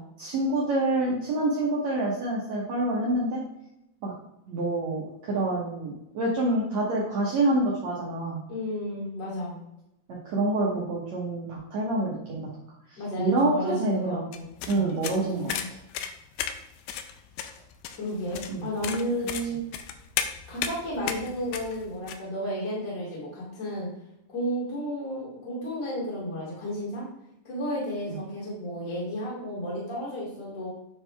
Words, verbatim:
친구들 친한 친구들 에스엔에스를 팔로우를 했는데 막 뭐 그런 왜 좀 다들 과시하는 거 좋아하잖아. 음 맞아. 네 그런 걸 보고 좀 박탈감을 느낀다든가 맞아. 약간 좀 이렇게 멀어지는 것 재미가 같고. 음 멀어지는 것 같아. 그러게. 아 음. 나는 가깝게 만드는 건 뭐랄까 너가 얘기한 대로 이제 뭐 같은 공통 공통된 그런 뭐라 하지 관심사? 그거에 음. 대해서 계속 뭐 얘기하고 멀리 떨어져 있어도